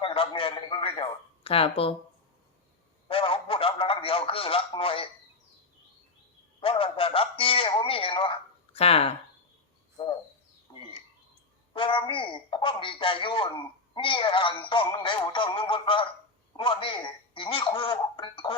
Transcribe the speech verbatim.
ตั้งรับเนี่ยหนึ่งเรื่องเดียวค่ะปูแต่เราพูดรับรักเดียวคือรักหน่วยแล้วมันจะรับตีเนี่ยผมมีเห็นวะค่ะเออนี่เมื่อมีความดีใจยุ่นมีอ่านต้องนึงไหนหูต้องนึงบนว่างวดนี้ที่มีครูครู